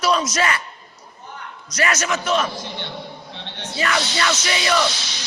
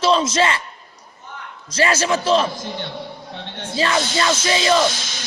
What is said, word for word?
Животом вже! Вже животом! Зняв, зняв шию!